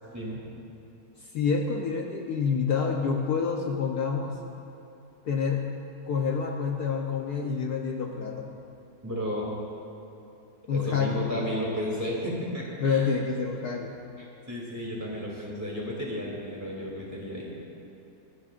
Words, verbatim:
Sí. Si es con dinero ilimitado, yo puedo, supongamos, tener, coger una cuenta de banco mía y ir vendiendo plata. Un Eso mismo hack, también lo pensé. pero tiene que ser un hack. Sí, sí, yo también lo pensé. Yo metería dinero, yo lo metería ahí.